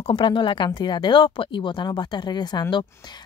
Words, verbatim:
comprando la cantidad de dos, pues y Bota nos va a estar regresando